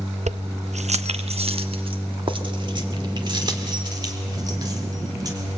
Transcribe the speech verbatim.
(no speech)